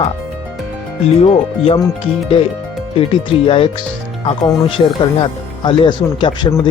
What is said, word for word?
Leo M की day eighty three या x अकाउंटवरून share करण्यात आले असून कॅप्शनमध्ये